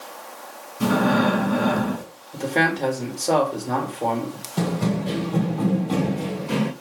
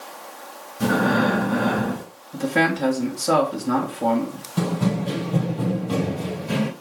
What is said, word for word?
But the phantasm itself is not a form of